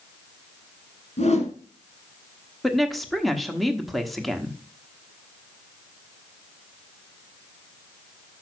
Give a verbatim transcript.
But next spring I shall need the place again.